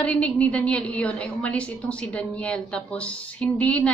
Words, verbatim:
Narinig ni Daniel iyon ay umalis itong si Daniel tapos hindi na